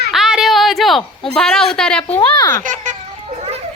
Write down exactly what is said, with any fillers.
આ રે જો હું ભારા ઉતારે આપું. હા